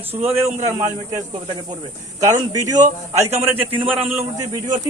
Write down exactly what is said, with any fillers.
শুরু হবে এবং মাঝ কেস কবে তাকে পড়বে। কারণ ভিডিও আজকে আমরা যে তিনবার আন্দোলন করছি ভিডিও